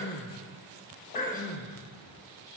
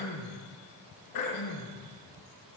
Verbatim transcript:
(no speech)